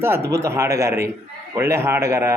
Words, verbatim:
ಎಂಥ ಅದ್ಭುತ ಹಾಡುಗಾರ ರೀ, ಒಳ್ಳೆ ಹಾಡುಗಾರ.